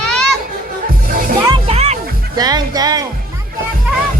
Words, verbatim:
แจ้งแจ้งแจ้งแจ้ง